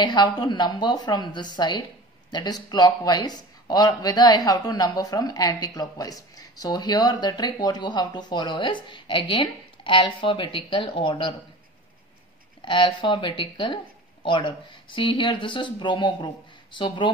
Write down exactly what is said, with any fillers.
I have to number from this side, that is clockwise, or whether I have to number from anti-clockwise. So here the trick what you have to follow is again alphabetical order. Alphabetical order. See here, this is bromo group. So bromo